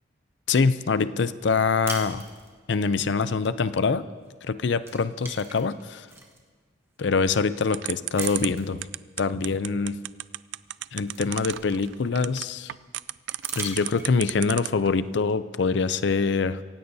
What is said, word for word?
Sí, ahorita está en emisión la segunda temporada. Creo que ya pronto se acaba. Pero es ahorita lo que he estado viendo. También en tema de películas, pues yo creo que mi género favorito podría ser